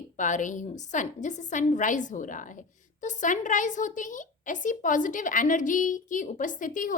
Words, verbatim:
पा रही हूँ सन, जैसे सनराइज हो रहा है, तो सनराइज होते ही ऐसी पॉजिटिव एनर्जी की उपस्थिति हो